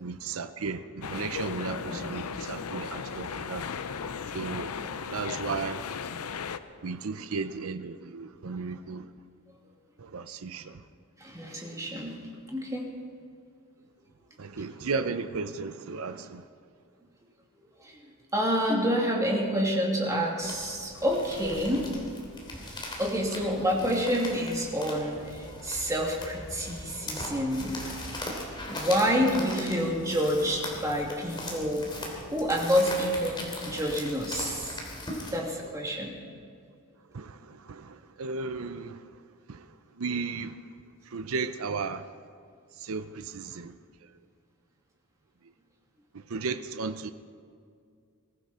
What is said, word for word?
will disappear. The connection with that person will disappear and stuff like that. So that's why we do fear the end of a vulnerable conversation. Conversation. Okay. Okay. Do you have any questions to ask me? Uh, do I have any question to ask? Okay. Okay, so my question is on self-criticism. Why do we feel judged by people who are not even judging us? That's the question. Um, we project our self-criticism. We project it onto